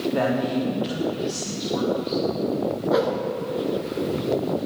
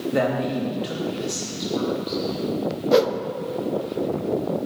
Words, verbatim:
than being into the distance world.